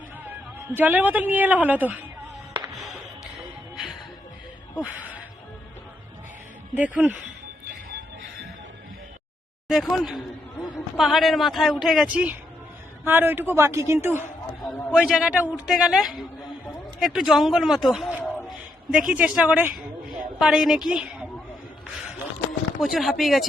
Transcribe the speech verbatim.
জলের বোতল নিয়ে এলে ভালো তো। উফ, দেখুন দেখুন পাহাড়ের মাথায় উঠে গেছি, আর ওইটুকু বাকি। কিন্তু ওই জায়গাটা উঠতে গেলে একটু জঙ্গল মতো, দেখি চেষ্টা করে পারি নাকি। প্রচুর হাঁপিয়ে গেছি।